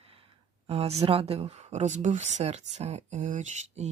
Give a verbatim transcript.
зрадив, розбив серце.